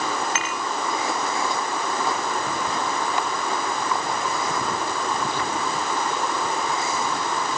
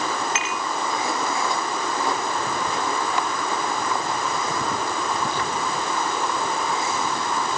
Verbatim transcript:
(no speech)